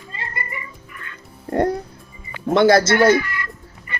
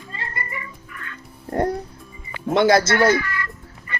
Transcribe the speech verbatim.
मग आजीबाई